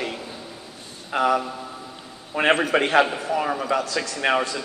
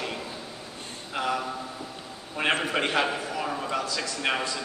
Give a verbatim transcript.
Um, when everybody had the farm about sixteen hours a